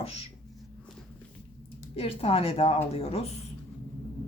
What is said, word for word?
Bir tane daha alıyoruz.